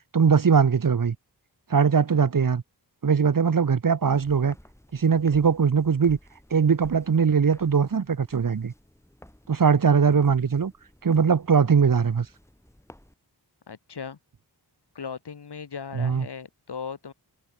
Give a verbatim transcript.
तुम दस ही मान के चलो भाई, साढ़े चार तो जाते हैं यार। वैसी बात है, मतलब घर पे आप पांच लोग हैं, किसी ना किसी को कुछ ना कुछ भी, एक भी कपड़ा तुमने ले लिया तो दो हजार रुपये खर्च हो जाएंगे। तो साढ़े चार हजार रुपये मान के चलो, क्यों मतलब क्लॉथिंग में जा रहे हैं बस। अच्छा, क्लॉथिंग में जा रहा हाँ। है तो तुम